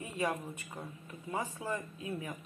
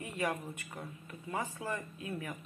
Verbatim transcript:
и яблочко. Тут масло и мед.